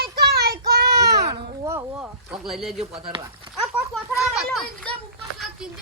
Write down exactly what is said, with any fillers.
કોક લઈ લેજો પથરવા. આ કોક પથરવા લઈ લો. એકદમ ઉપર ચિંતા